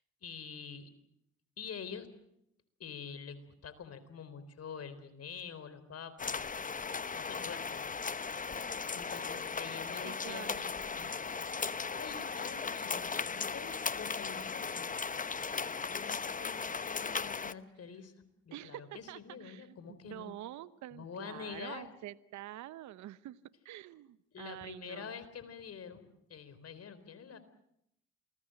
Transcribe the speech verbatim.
y, y ellos eh, les gusta comer como mucho el guineo, la papa. Entonces, bueno, entonces ella me decía y ¿qué te caracteriza? Yo, claro que sí, mi doña, ¿cómo que no? No, No con voy a claro, negar. aceptado. La Ay, primera vez no. que me dieron, ellos me dijeron, ¿quieres la?